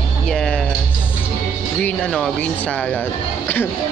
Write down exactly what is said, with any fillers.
Yes. Green ano, green salad.